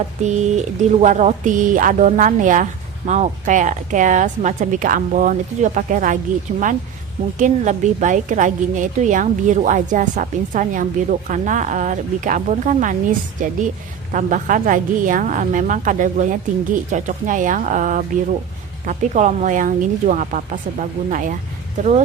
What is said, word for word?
roti di luar roti adonan ya, mau kayak kayak semacam bika ambon itu juga pakai ragi, cuman mungkin lebih baik raginya itu yang biru aja, sap instan yang biru, karena uh, bika ambon kan manis, jadi tambahkan ragi yang uh, memang kadar gulanya tinggi, cocoknya yang uh, biru. Tapi kalau mau yang ini juga nggak apa-apa, serbaguna ya. Terus